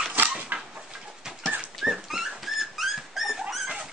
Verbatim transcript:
(no speech)